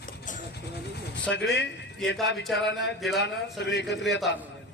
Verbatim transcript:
सगळी एका विचारानं दिलानं सगळे एकत्र येतात.